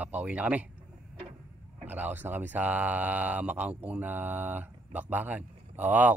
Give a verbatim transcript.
Pauwi na kami. Araos na kami sa makangkong na bakbakan. Oh.